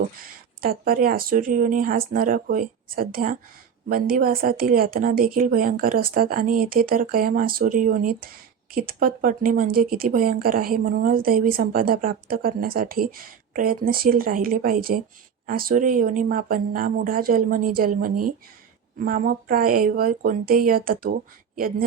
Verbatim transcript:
तात्पर्य आसुरी योनी हाच नरक होय. सध्या बंदिवासातील यातना देखील भयंकर असतात आणि येथे तर कयाम आसुरी योनीत खितपत पडणे म्हणजे किती भयंकर आहे. म्हणूनच दैवी संपदा प्राप्त करण्यासाठी प्रयत्नशील राहिले पाहिजे. आसुरी योनी मापन्ना मूढा जन्मनी जन्मनी मामप्रायैव कौन्तेय ततो यज्ञ